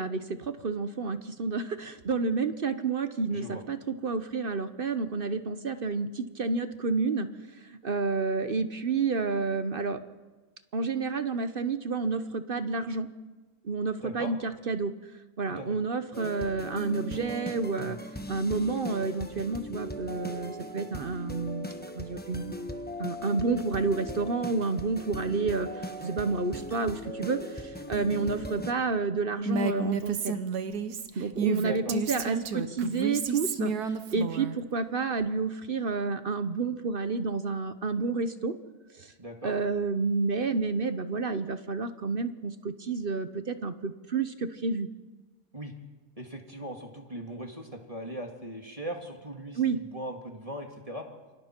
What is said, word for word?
avec ses propres enfants, hein, qui sont dans, dans le même cas que moi, qui ne Je savent vois. pas trop quoi offrir à leur père. Donc, on avait pensé à faire une petite cagnotte commune. Euh, et puis, euh, alors, en général, dans ma famille, tu vois, on n'offre pas de l'argent ou on n'offre pas une D'accord. carte cadeau. Voilà, on D'accord. offre euh, un objet ou euh, un moment, euh, éventuellement, tu vois, euh, ça peut être un, comment dire, une- un, un bon pour aller au restaurant ou un bon pour aller, euh, je sais pas moi, au spa ou ce que tu veux. Euh, mais on n'offre pas euh, de l'argent euh, en tant que tel. Magnificent ladies, Donc, on you've avait pensé reduced à, à him se to a cotiser greasy tous smear on the et puis floor. pourquoi pas à lui offrir euh, un bon pour aller dans un, un bon resto. D'accord. Euh, mais, mais, mais, bah voilà, il va falloir quand même qu'on se cotise euh, peut-être un peu plus que prévu. Oui, effectivement, surtout que les bons restos, ça peut aller assez cher, surtout lui s'il Oui, boit un peu de vin, et cetera.